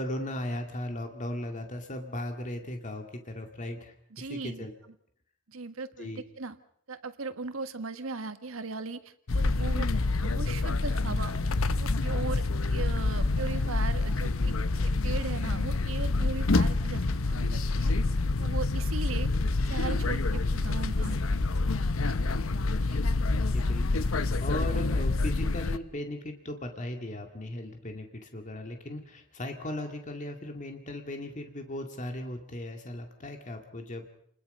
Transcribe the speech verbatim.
चलो ना आया था, लॉकडाउन लगा था, सब भाग रहे थे गाँव की तरफ, राइट? जी, इसी के चलते। जी, बिल्कुल। देखिए जी, ना, अ, फिर उनको समझ में आया कि हरियाली कोई वो नहीं है, वो शुद्ध हवा, वो प्योर अ, प्यूरीफायर जो कि ए पेड़ है ना, वो एयर प्यूरीफायर का जैसा काम करते हैं। तो वो इसीलिए शहर छोड़ के अपने गाँव में जी, बिल्कुल। और फिजिकल बेनिफिट तो बता ही दिया आपने, हेल्थ बेनिफिट्स वगैरह, लेकिन साइकोलॉजिकल या फिर मेंटल बेनिफिट भी बहुत सारे होते हैं, ऐसा लगता है क्या आपको? जब